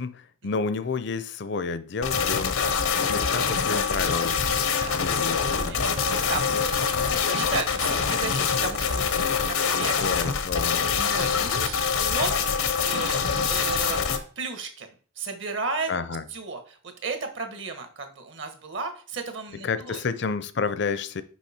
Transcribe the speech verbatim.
Но у него есть свой отдел, где он слегка по своим правилам действует. Да, и да, не зависит там Здорово, здорово. Но, э, Плюшкин собирает Ага. всё. Вот эта проблема как бы у нас была. С этого И м как ты с было этим справляешься?